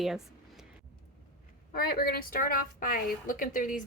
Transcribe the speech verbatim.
All right, we're going to start off by looking through these